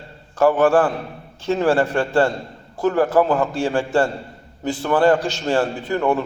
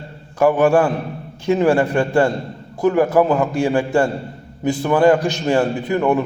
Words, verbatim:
kavgadan, kin ve nefretten, kul ve kamu hakkı yemekten, Müslümana yakışmayan bütün olumsuz